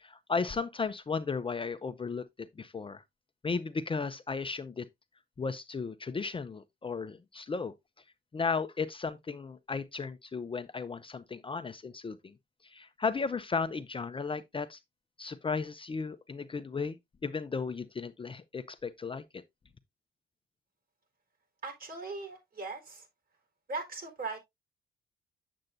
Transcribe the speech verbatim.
I sometimes wonder why I overlooked it before. Maybe because I assumed it was too traditional or slow. Now it's something I turn to when I want something honest and soothing. Have you ever found a genre like that s- surprises you in a good way, even though you didn't li- expect to like it? Actually, yes. Rock surprised